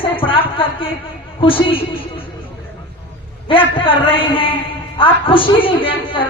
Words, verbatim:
से प्राप्त करके खुशी व्यक्त कर रहे हैं, आप खुशी नहीं व्यक्त कर